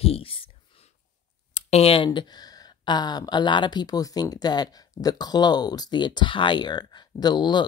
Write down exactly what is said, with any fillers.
peace. And um, a lot of people think that the clothes, the attire, the look,